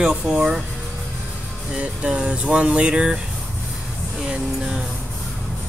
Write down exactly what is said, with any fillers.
three oh four. It does one liter in uh,